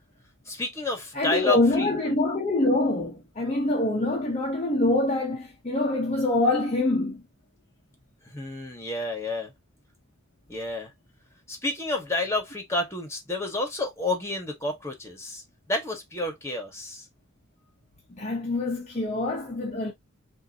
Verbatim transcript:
Speaking of And the dialogue owner free, did not even know. I mean, the owner did not even know that, you know, it was all him. hmm, yeah, yeah, yeah. Speaking of dialogue free cartoons, there was also Augie and the Cockroaches. That was pure chaos. That was chaos with a